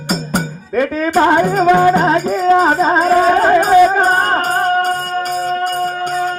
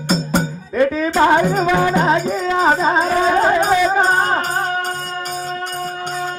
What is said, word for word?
बेटी भाई बना के आधार